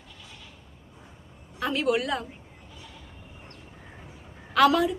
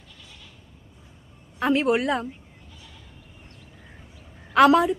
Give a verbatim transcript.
আমি বললাম, আমার